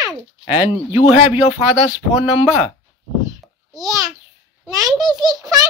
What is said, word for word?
one. And you have your father's phone number? Yes. ninety-six